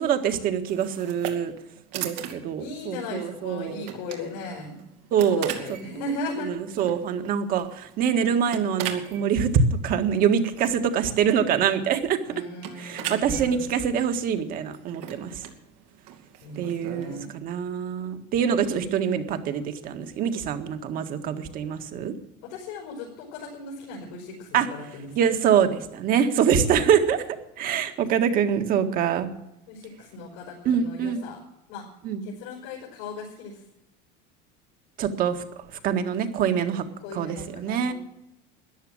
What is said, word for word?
育てしてる気がするんですけど。いいじゃないですか、いい声でね。そう、そう、なんかね、寝る前のあの子守歌とか読み聞かせとかしてるのかなみたいな私に聞かせてほしいみたいな思ってますっていうかなっていうのがちょっと一人目にパッて出てきたんですけど、ミキさんなんかまず浮かぶ人います？私はもうずっと岡田君が好きなんで ブイシックス あ、いやそうでしたね、そうでした岡田君、そうか ブイシックス の岡田君の良さ、うんうん、まあ、うん、結論から言うと顔が好きです。ちょっと深めのね、濃いめの顔ですよね。